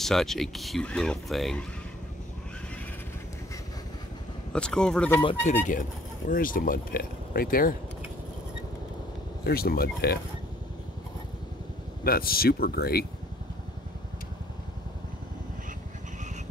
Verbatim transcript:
Such a cute little thing. Let's go over to the mud pit again. Where is the mud pit? Right there? There's the mud pit. Not super great.